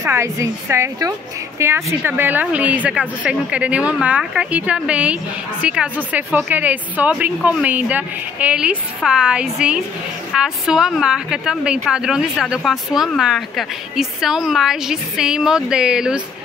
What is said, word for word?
Sizing, certo? Tem assim também ela lisa, caso vocês não queiram nenhuma marca. E também, se caso você for querer sobre encomenda, eles fazem a sua marca também, padronizada com a sua marca. E são mais de cem modelos